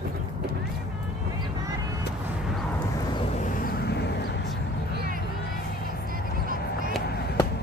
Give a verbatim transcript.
(no speech)